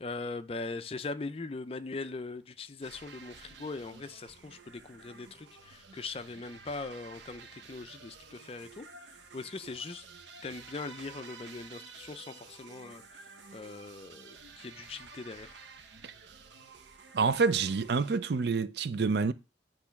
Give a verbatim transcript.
Euh, bah, j'ai jamais lu le manuel euh, d'utilisation de mon frigo et en vrai, si ça se trouve, je peux découvrir des trucs que je savais même pas euh, en termes de technologie de ce qu'il peut faire et tout. Ou est-ce que c'est juste t'aimes bien lire le manuel d'instruction sans forcément euh, euh, qu'il y ait d'utilité derrière? Bah, en fait, je lis un peu tous les types de manières.